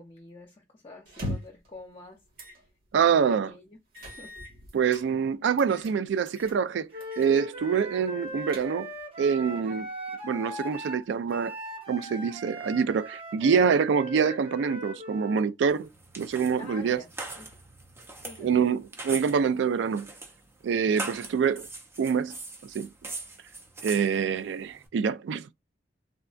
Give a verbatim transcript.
comida, esas cosas así cuando eres como más Ah, pequeño. pues, mm, ah, bueno, sí, mentira, sí que trabajé. Eh, estuve en un verano en, bueno, no sé cómo se le llama, cómo se dice allí, pero guía, era como guía de campamentos, como monitor, no sé cómo lo dirías, en un, en un campamento de verano. Eh, pues estuve un mes, así, eh, y ya.